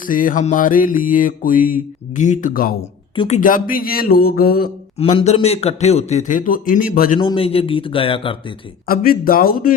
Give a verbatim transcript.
से हमारे लिए कोई गीत गाओ। क्योंकि जब भी ये लोग मंदिर में इकट्ठे होते थे तो इन्हीं भजनों में ये गीत गाया करते थे। अभी दाऊद